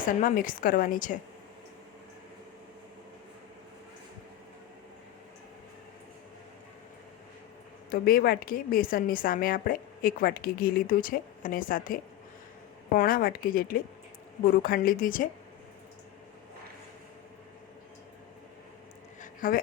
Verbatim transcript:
બેસનમાં mix કરવાની છે. તો બે વાટકી બેસનની સામે આપણે એક વાટકી ઘી લીધું છે અને સાથે પોણા વાટકી જેટલી બુરું ખાંડ લીધી છે. હવે